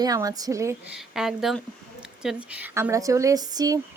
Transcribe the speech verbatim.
আমার ছেলে একদম আমরা চলে এসেছি